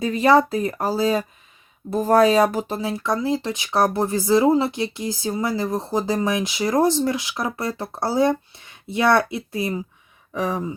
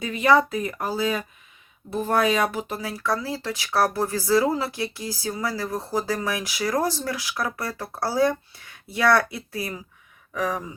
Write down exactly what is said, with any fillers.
дев'ятий, але буває або тоненька ниточка, або візерунок якийсь, і в мене виходить менший розмір шкарпеток, але я і тим ем,